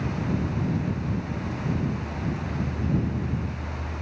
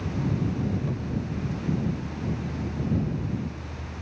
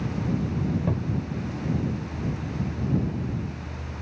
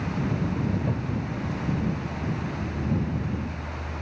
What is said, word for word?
(no speech)